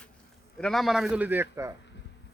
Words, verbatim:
এটা নামান, আমি তুলি দিই একটা।